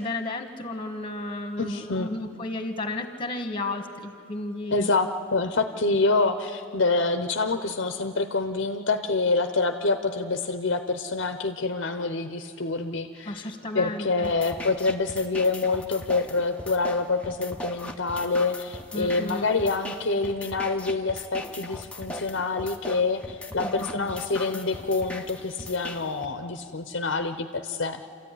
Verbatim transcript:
bene dentro non, non, non puoi aiutare né te né gli altri, quindi... Esatto, infatti io de- diciamo che sono sempre convinta che la terapia potrebbe servire a persone anche che non hanno dei disturbi, Ma certamente. perché potrebbe servire molto per curare la propria salute mentale e Mm-mm. magari anche eliminare degli aspetti disfunzionali che la persona non si rende conto che siano disfunzionali di per sé.